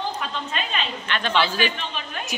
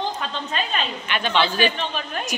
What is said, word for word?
आज भाउजूले